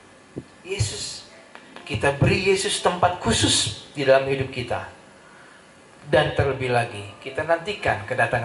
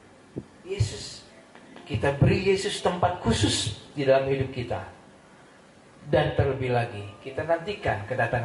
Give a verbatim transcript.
Yesus, kita beri Yesus tempat khusus di dalam hidup kita. Dan terlebih lagi, kita nantikan kedatangan